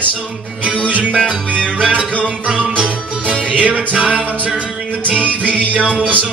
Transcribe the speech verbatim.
Some confusion about where I come from. Every time I turn the T V on, some